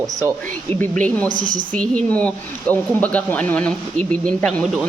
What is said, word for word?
So, ibiblame mo, sisisihin mo, kung kumbaga kung ano-anong ibibintang mo doon